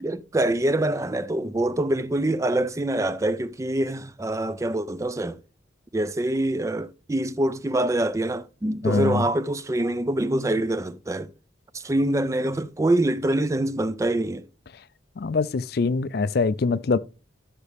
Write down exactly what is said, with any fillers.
यार करियर बनाना है तो वो तो बिल्कुल ही अलग सीन आ जाता है क्योंकि अ, क्या बोलते हैं उसे, जैसे ही ई स्पोर्ट्स की बात आ जाती है ना, तो फिर वहां पे तो स्ट्रीमिंग को बिल्कुल साइड कर सकता है। स्ट्रीम करने का फिर कोई लिटरली सेंस बनता ही नहीं है। हाँ बस स्ट्रीम ऐसा है कि मतलब